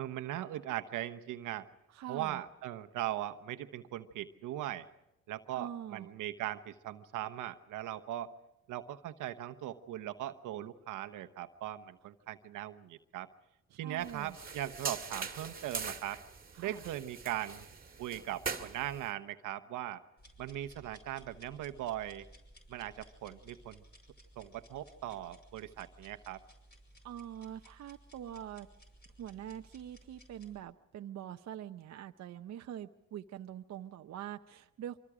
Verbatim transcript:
เออมันน่าอึดอัดใจจริงๆอะเพค่ะราะว่าเอ่อเราอะไม่ได้เป็นคนผิดด้วยแล้วก็เอมันอมีการผิดซ้ำๆอะแล้วเราก็เราก็เข้าใจทั้งตัวคุณแล้วก็ตัวลูกค้าเลยครับว่ามันค่อนข้างจะน่าหงุดหงิดครับทีใช่เนี้ยครับอยากสอบถามเพิ่มเติมอะครับได้เคยค่ะมีการคุยกับหัวหน้างานไหมครับว่ามันมีสถานการณ์แบบเนี้ยบ่อยๆมันอาจจะผลมีผลสส่งกระทบต่อบริษัทอย่างเงี้ยครับเอ่อถ้าตัวหัวหน้าที่ที่เป็นแบบเป็นบอสอะไรอย่างเงี้ยอาจจะยังไม่เคยคุยกันตรงๆแต่ว่าด้วย